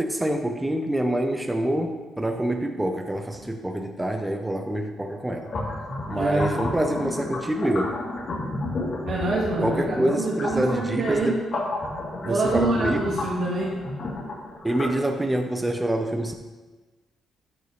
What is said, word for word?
ter que sair um pouquinho, que minha mãe me chamou para comer pipoca, que ela faz pipoca de tarde, aí eu vou lá comer pipoca com ela. Mas foi um prazer conversar contigo, Igor. É nóis, mano. Qualquer coisa, se precisar de dicas, você fala comigo. E me diz a opinião que você achou lá do filme.